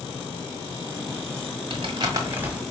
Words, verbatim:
(no speech)